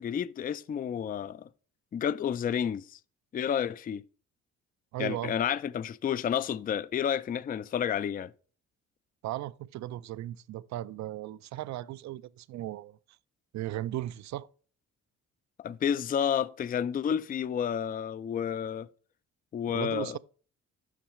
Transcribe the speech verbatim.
جديد اسمه جاد اوف ذا رينجز، ايه رايك فيه؟ يعني ايوه. انا عارف انت ما شفتوش، انا اقصد ايه رايك في ان احنا نتفرج عليه يعني. تعال نخش جاد اوف ذا رينجز ده بتاع ال- الساحر العجوز قوي ده اللي اسمه غندولفي صح؟ بالظبط، غندولفي و و و ولاد القصر.